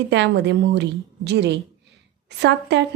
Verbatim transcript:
त्यामध्ये मोहरी, जिरे, सात ते आठ